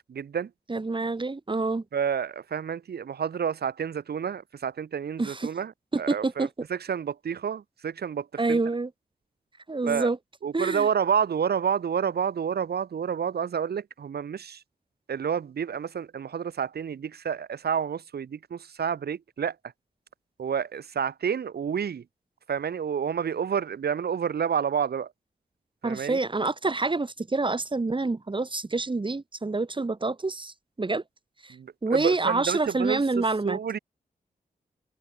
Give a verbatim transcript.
جدًا. يا دماغي، آه. ف فاهمة أنتِ محاضرة ساعتين زتونة، في ساعتين تانيين زتونة، آآ في في section بطيخة، في section بطيختين تلاتة. أيوه، ف بالضبط. وكل ده ورا بعض، ورا بعض، ورا بعض، ورا بعض، ورا بعض، وعايز أقول لِك هُم مش اللي هو بيبقى مثلًا المحاضرة ساعتين يدّيك سا ساعة ونُص ويدّيك نُص ساعة break لأ، هو ساعتين و فاهماني؟ وهُم بيover بيعملوا overlap على بعض بقى، فاهماني؟ حرفيًا، أنا أكتر حاجة بافتكرها أصلًا من المحاضرات في السكاشن دي ساندوتش البطاطس بجد، ب ب ساندوتش وعشرة في المِيّة من البطاطس المعلومات. السوري.